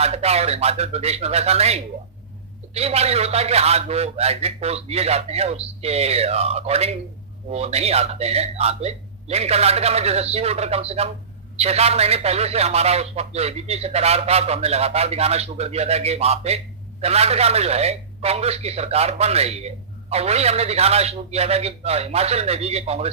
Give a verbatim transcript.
कर्नाटक और हिमाचल प्रदेश में वैसा नहीं हुआ। तो कई बार ये होता है कि हाँ जो एग्जिट पोल्स दिए जाते हैं उसके अकॉर्डिंग वो नहीं आते हैं आंकड़े, लेकिन कर्नाटक में जैसे सी वोटर कम से कम छह सात महीने पहले से हमारा उस वक्त जो एबीपी से करार था, तो हमने लगातार दिखाना शुरू कर दिया था कि वहां पे कर्नाटका में जो है कांग्रेस की सरकार बन रही है, और वही हमने दिखाना शुरू किया था कि हिमाचल में भी कि कांग्रेस